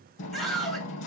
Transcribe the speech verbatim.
No